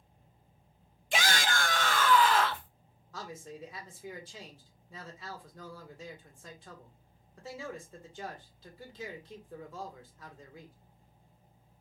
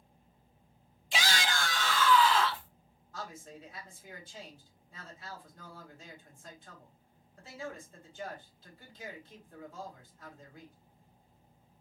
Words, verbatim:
Get off! Obviously, the atmosphere had changed, now that Alf was no longer there to incite trouble. But they noticed that the judge took good care to keep the revolvers out of their reach.